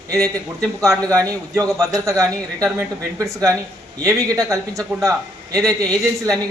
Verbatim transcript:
ఏదైతే గుర్తింపు కార్డులు కానీ ఉద్యోగ భద్రత కానీ రిటైర్మెంట్ బెనిఫిట్స్ కానీ ఏవి గిట కల్పించకుండా ఏదైతే ఏజెన్సీలన్నీ